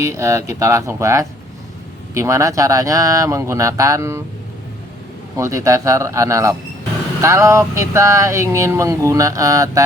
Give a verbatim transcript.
kita langsung bahas gimana caranya menggunakan multitasker analog. Kalau kita ingin menggunakan uh,